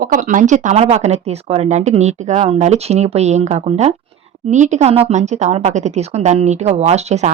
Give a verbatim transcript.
ఒక మంచి తమలపాకు అనేది తీసుకోవాలండి. అంటే నీట్గా ఉండాలి, చినిగిపోయి ఏం కాకుండా నీట్గా ఉన్న ఒక మంచి తమలపాకు అయితే తీసుకొని దాన్ని నీట్గా వాష్ చేసి